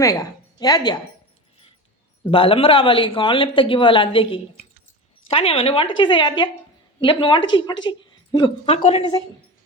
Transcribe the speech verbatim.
మేగా యాద్య బలం రావాలి, కాళ్ళు నొప్పి తగ్గివ్వాలి అద్దెకి. కానీ అవన్నీ వంట చేసే యాద్య, లేపు నువ్వు వంట చెయ్యి వంట చెయ్యి ఇంకో ఆ కూర చేయి